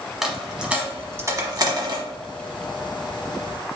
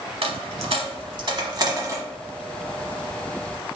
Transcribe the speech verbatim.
(no speech)